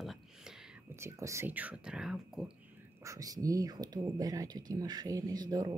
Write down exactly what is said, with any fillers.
Оці косить, що травку, що сніг ото убирать, оті машини здорові.